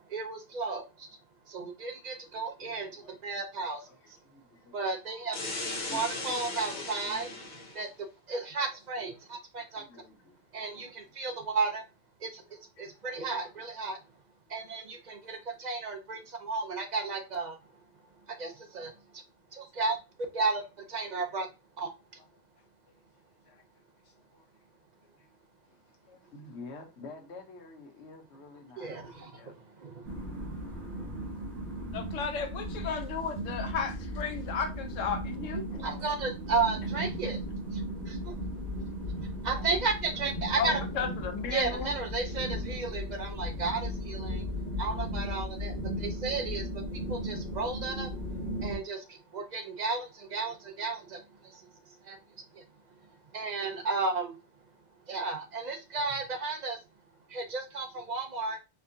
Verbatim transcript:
it was closed. So we didn't get to go into the bathhouses. But they have these waterfalls outside that the it's hot springs, hot springs are, and you can feel the water. It's it's it's pretty hot, really hot. And then you can get a container and bring some home. And I got like a, I guess it's a t- two gallon, three gallon container I brought home. Yeah, that that area is really Yeah. nice. So, Claudette, what you gonna do with the hot springs, Arkansas? In you? I'm gonna uh drink it. I think I can drink it. I Oh, gotta because of the Yeah, the mineral? minerals, they said it's healing, but I'm like, God is healing. I don't know about all of that, but they say it is. But people just rolled up and just were getting gallons and gallons and gallons of this is it's not just it. And um, yeah, and this guy behind us had just come from Walmart